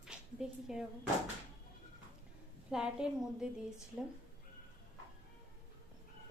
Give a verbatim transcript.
দেখি কিরকম। ফ্ল্যাটের মধ্যে দিয়েছিলাম,